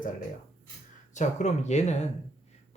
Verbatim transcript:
달래요. 자, 그럼 얘는